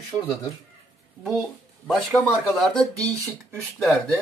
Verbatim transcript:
şuradadır. Bu başka markalarda değişik üstlerde